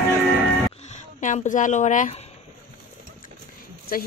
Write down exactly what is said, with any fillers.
यहाँ पूजा हो रहा है।